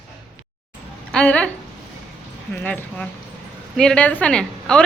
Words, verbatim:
ಆದ್ರೆ ನೋಡ್ರಿ ನೀರು ಹಿಡಿಯೋದು ಸನೆ ಅವ್ರ